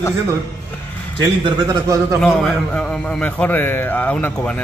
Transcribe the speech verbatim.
Estoy diciendo que él interpreta las cosas de otra no, forma. Me, mejor eh, a una cobanera.